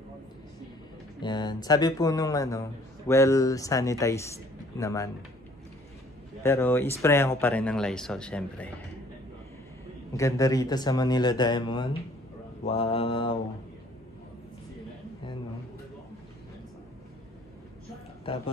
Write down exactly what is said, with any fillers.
Yan. Sabi po nung ano, well sanitized naman. Pero isprayan ko pa rin ng Lysol syempre. Ganda rito sa Manila Diamond. Wow. Ano. Tapos